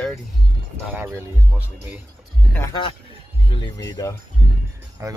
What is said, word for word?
thirty. No, not really. It's mostly me. It's really me, though.